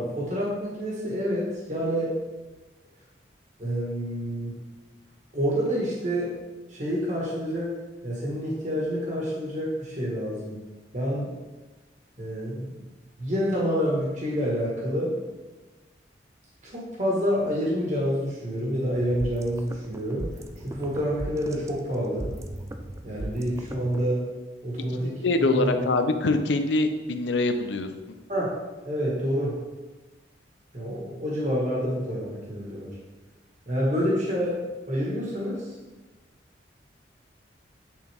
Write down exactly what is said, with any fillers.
Fotoğraf makinesi evet yani e, orada da işte şeyi karşılayacak, ya senin ihtiyacını karşılayacak bir şey lazım. Ben e, yine tamamen bütçeyle alakalı çok fazla ayırmayacağınızı düşünüyorum ya da ayıramayacağınızı düşünüyorum. Çünkü fotoğraf makineleri çok pahalı. Yani bir şu anda otomatik... Değer olarak abi kırk elli bin liraya buluyorsun. Ha, evet doğru. Ya, o, o civarlarda fotoğraf makineleri var. Eğer böyle bir şey ayırıyorsanız